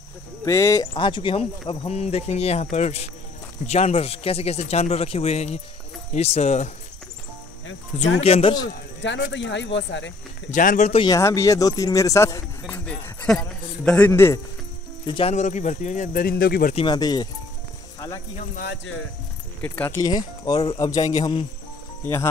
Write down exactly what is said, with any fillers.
पे आ चुके हम। अब हम देखेंगे यहाँ पर जानवर, कैसे कैसे जानवर रखे हुए हैं इस जू के अंदर। जानवर तो यहाँ भी बहुत सारे, जानवर तो यहाँ भी है, दो तीन मेरे साथ दरिंदे दरिंदे ये जानवरों की भर्ती में, दरिंदों की भर्ती में आते ये। हालांकि हम आज टिकट काट लिए हैं और अब जाएंगे हम यहाँ